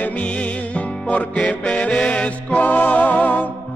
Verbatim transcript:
mí porque perezco.